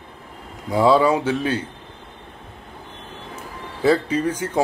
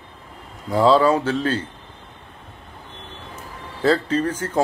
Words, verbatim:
मैं आ रहा हूं दिल्ली। एक टीवीसी